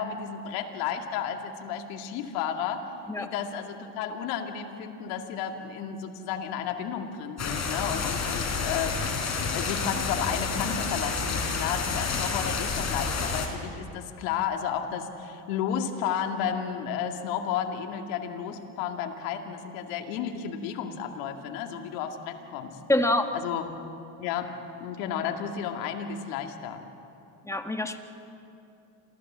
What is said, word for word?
mit diesem Brett leichter als jetzt zum Beispiel Skifahrer, ja. die das also total unangenehm finden, dass sie da in, sozusagen in einer Bindung drin sind, ne? und, und, und äh, sich manchmal auf eine Kante verlassen. Ja, also als Snowboarder ist schon leichter, weil für dich ist das klar. Also auch das Losfahren beim äh, Snowboarden ähnelt ja dem Losfahren beim Kiten. Das sind ja sehr ähnliche Bewegungsabläufe, ne? So wie du aufs Brett kommst. Genau. Also ja, genau, da tust du dir noch einiges leichter. Ja, mega spannend.